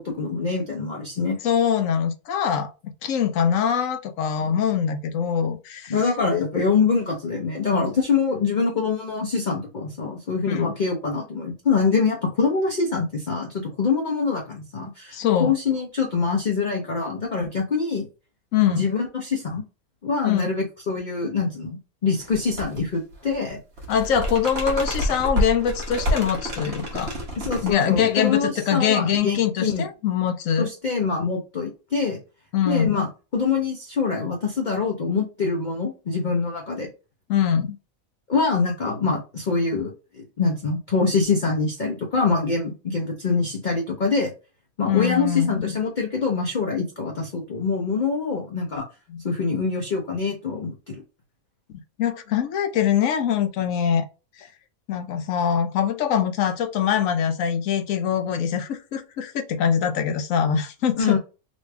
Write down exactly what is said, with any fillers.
とくのもね、みたいなのもあるしね。そうなのか、金かなとか思うんだけど、まあ、だからやっぱよんぶん割だよね。だから私も自分の子供の資産とかはさ、そういうふうに分うん。けようかなと思う。ただ、でもやっぱ子供の資産ってさ、ちょっと子供のものだからさ、投そ資にちょっと回しづらいから、だから逆にう。うん。自分の資産はなるうん。べくそういう、なんつうの、リスク資産に振って、あ、じゃあ子供の資産を現物として持つというか、そういや、そうそう、げ現子供の資物っていうか、げ産は現金として現金持つ。として、まあ、持っといて、で、うん。まあ、子供に将来渡すだろうと思ってるもの、自分の中でうん。は、なんか、まあ、そういう、なんつうの、投資資産にしたりとか、まあ、現、現物にしたりとかで、まうあ、親の資産とん。して持ってるけど、まあ、将来いつか渡そうと思うものを、なんか、そういうふうに運用しようかね、とは思ってる。よく考えてるね、本当に。なんかさ、株とかもさ、ちょっと前まではさ、イケイケゴーゴーでさ、ふっふっふっふって感じだったけどさ、ちょっうん。